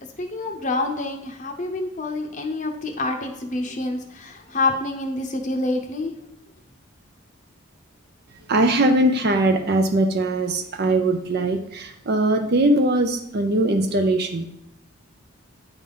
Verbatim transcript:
Speaking of grounding, have you been following any of the art exhibitions happening in the city lately? I haven't had as much as I would like. Uh, there was a new installation.